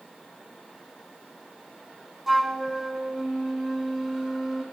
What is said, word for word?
(no speech)